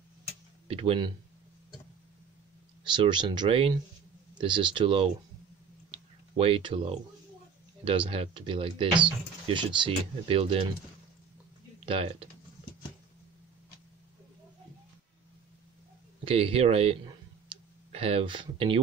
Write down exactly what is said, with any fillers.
between source and drain. This is too low, way too low. It doesn't have to be like this. You should see a built-in diode. Okay, here I have a new